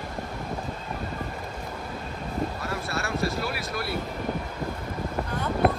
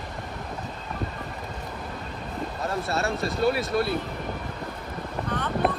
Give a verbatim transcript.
आराम से आराम से स्लोली स्लोली आप लोग